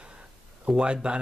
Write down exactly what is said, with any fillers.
wide